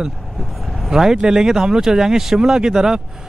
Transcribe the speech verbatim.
Right ले लेंगे तो हम लोग चले जाएंगे शिमला की तरफ।